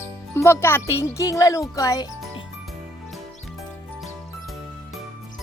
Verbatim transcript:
บ่กล้าติงกิ้งเลยลูกก้อย